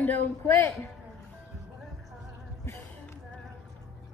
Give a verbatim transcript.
Don't quit.